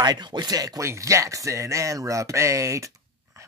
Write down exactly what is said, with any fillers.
With sequence, Jackson, and repeat.